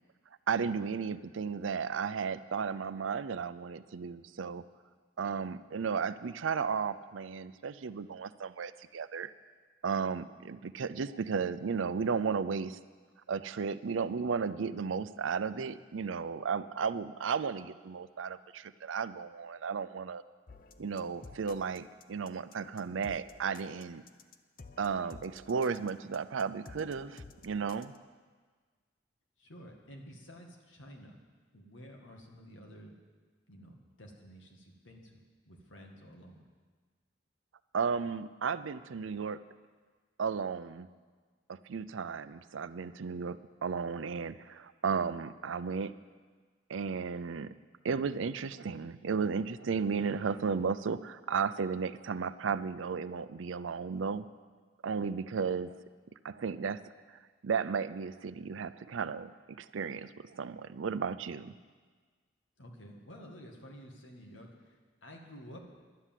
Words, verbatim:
I didn't do any of the things that I had thought in my mind that I wanted to do. So, um, you know, I, we try to all plan, especially if we're going somewhere together. Um, because just because you know we don't want to waste a trip. We don't. We want to get the most out of it. You know, I I will. I want to get the most out of a trip that I go on. I don't want to, you know, feel like you know once I come back, I didn't um explore as much as I probably could have. You know. Sure. And besides China, where are some of the other, you know, destinations you've been to with friends or alone? Um, I've been to New York alone a few times. I've been to New York alone, and um, I went, and it was interesting. It was interesting being in the hustle and bustle. I'll say the next time I probably go, it won't be alone though, only because I think that's that might be a city you have to kind of experience with someone. What about you? Okay. Well, look, it's funny you say New York. I grew up